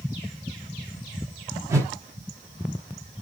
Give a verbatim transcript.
(no speech)